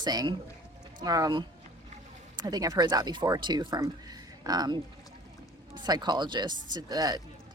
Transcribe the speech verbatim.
sing. Um, I think I've heard that before too from um, psychologists, that